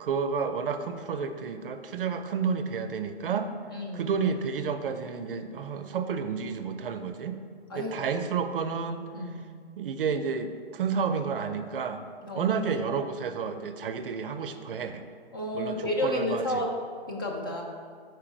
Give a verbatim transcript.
그거가 워낙 큰 프로젝트니까 투자가 큰 돈이 돼야 되니까 그 네. 돈이 되기 전까지는 이제 어, 섣불리 움직이지 못하는 거지. 근데 아유. 다행스럽고는 음. 이게 이제 큰 사업인 걸 아니까 어. 워낙에 여러 곳에서 이제 자기들이 하고 싶어 해. 물론 어, 매력 있는 조건은 거지. 사업인가 보다.